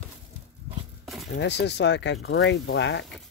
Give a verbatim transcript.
And this is like a gray black.